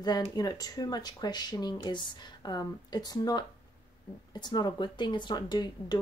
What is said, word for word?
then, you know, too much questioning is, um, it's not, it's not a good thing. It's not do, doing